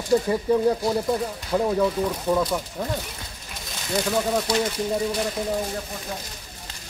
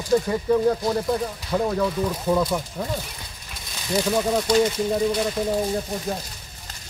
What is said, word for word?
अपने खेत के होंगे कोने पर खड़े हो जाओ दूर थोड़ा सा, है ना, देख लो अगर कोई चिंगारी वगैरह तो ना होंगे पहुँच जाओ।